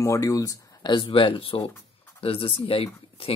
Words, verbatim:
modules as well. So there's this E I thing.